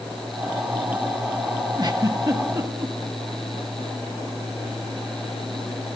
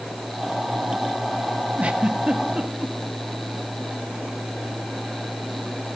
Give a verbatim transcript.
(no speech)